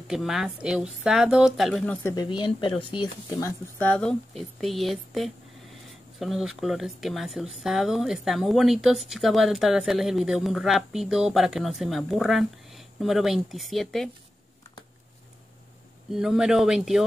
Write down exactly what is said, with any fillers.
que más he usado. Tal vez no se ve bien, pero sí es el que más he usado. Este y este son los dos colores que más he usado. Están muy bonitos, chicas. Voy a tratar de hacerles el video muy rápido para que no se me aburran. Número veintisiete. Número veintiocho.